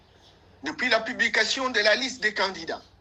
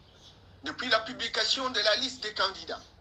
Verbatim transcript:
depuis la publication de la liste des candidats.